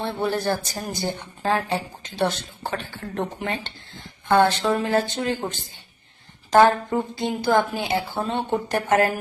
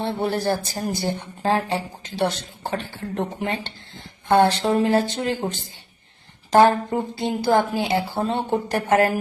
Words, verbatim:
বলে যাচ্ছেন যে আপনার এক কোটি দশ লক্ষ টাকার ডকুমেন্ট শর্মিলা চুরি করছে, তার প্রুফ কিন্তু আপনি এখনো করতে পারেন।